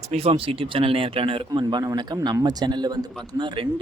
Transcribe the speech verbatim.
SP forms YouTube channel நேயர்கள் அனைவருக்கும் அன்பான வணக்கம். நம்ம சேனலில் வந்து பார்த்தோம்னா ரெண்டு